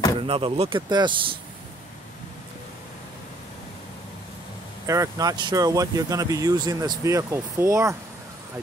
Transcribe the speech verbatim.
Get another look at this. Eric, not sure what you're going to be using this vehicle for. I